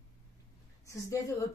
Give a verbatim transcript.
Siz dedi